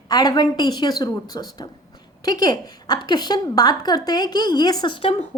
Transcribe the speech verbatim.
Adventitious root system. ठीक है, अब क्वेश्चन बात करते हैं कि ये सिस्टम